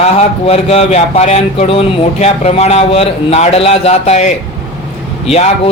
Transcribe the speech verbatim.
ग्राहक वर्ग व्यापाऱ्यांकडून मोठ्या प्रमाणावर नाडला जात आहे। या